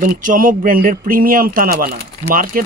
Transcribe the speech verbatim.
একদম চমক ব্র্যান্ডের প্রিমিয়াম তানাবানা মার্কেট